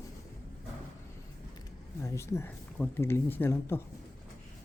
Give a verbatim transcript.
Ayos na, konting linis na lang to.